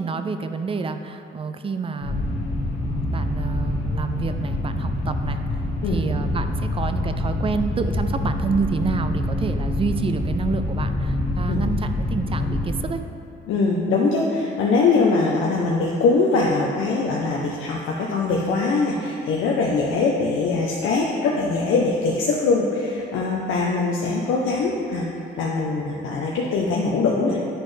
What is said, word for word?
Nói về cái vấn đề là ờ, khi mà bạn ờ, làm việc này, bạn học tập này thì Ừm. ờ, bạn sẽ có những cái thói quen tự chăm sóc bản thân như thế nào để có thể là duy trì được cái năng lượng của bạn và Ừm. ngăn chặn cái tình trạng bị kiệt sức ấy? Ừm, đúng chứ. Ờ, nếu như mà, gọi là, mình bị cuốn vào cái, gọi là, việc học và cái công việc quá á nha, thì rất là dễ bị, à, stress, rất là dễ bị kiệt sức luôn. Ờ, và mình sẽ cố gắng, à, là mình, à, gọi là, trước tiên phải ngủ đủ nè.